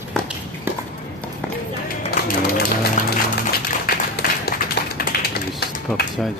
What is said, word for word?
Ayan. Stop saja.